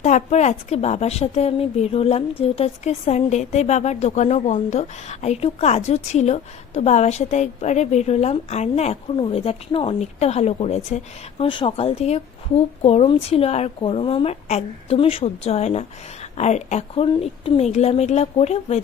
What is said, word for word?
তারপর আজকে বাবার সাথে আমি বেরোলাম, যেহেতু আজকে সানডে তাই বাবার দোকানও বন্ধ আর একটু কাজও ছিল, তো বাবার সাথে একবারে বেরোলাম। আর না এখন ওয়েদারটা না অনেকটা ভালো করেছে, কারণ সকাল থেকে খুব গরম ছিল আর গরম আমার একদমই সহ্য হয় না। আর এখন একটু মেঘলা মেঘলা করে